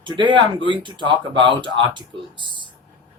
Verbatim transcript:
Today I'm going to talk about articles.